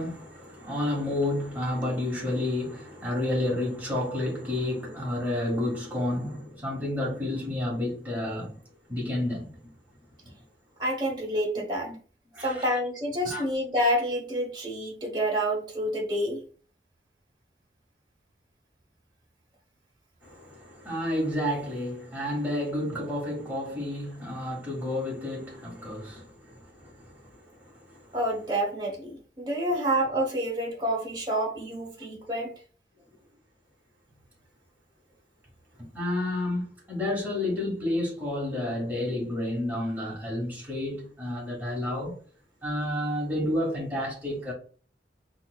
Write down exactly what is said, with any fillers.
on a mood, uh, but usually a really rich chocolate cake or a good scone, something that feels me a bit uh, decadent. I can relate to that. Sometimes you just need that little treat to get out through the day. Uh, exactly, and a good cup of a coffee uh, to go with it, of course. Oh, definitely. Do you have a favorite coffee shop you frequent? Um, there's a little place called uh, Daily Grain down the Elm Street uh, that I love. Uh, they do a fantastic